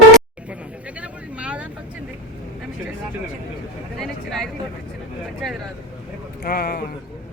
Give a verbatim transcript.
మా దాంట్లో వచ్చింది నేను ఇచ్చిన ఐదు కోట్లు ఇచ్చిన పంచాయతీ రాదు.